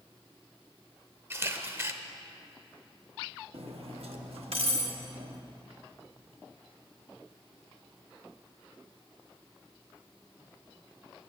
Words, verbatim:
(no speech)